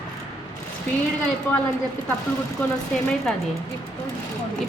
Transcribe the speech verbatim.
స్పీడ్గా అయిపోవాలని చెప్పి తప్పులు కుట్టుకొని వస్తే ఏమవుతుంది?